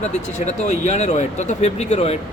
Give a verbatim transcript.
দিচ্ছি সেটা তো ইয়ানের ওয়েট, তত ফেব্রিকের ওয়েট।